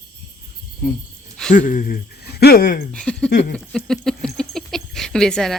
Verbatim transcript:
বেচারা